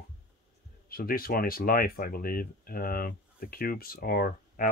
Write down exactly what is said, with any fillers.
So this one is life, I believe. Uh, the cubes are